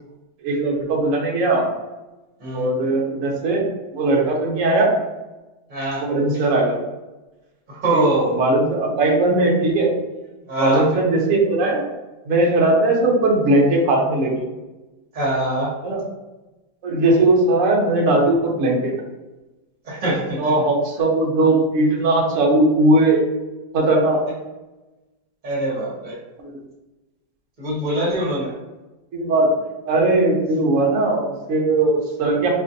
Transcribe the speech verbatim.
एक लड़का बुलाने गया और उधर से वो लड़का तो नहीं आया, और सर आ गया। तो बालू बाइक बंद है, ठीक है। बालू सर जैसे ही बुलाया, मैंने खड़ा था ऐसे ऊपर ब्लैंकेट हाथ में लगी, और जैसे वो सर आया मैंने डाल दी ऊपर ब्लैंकेट। हम सब जो पीटना चालू हुए खतरनाक। अरे बाप रे, कुछ बोला नहीं उन्होंने? अरे फिर हुआ ना, फिर सर क्या